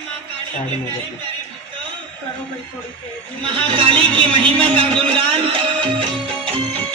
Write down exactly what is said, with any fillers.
महाकाली की महिमा का गुणगान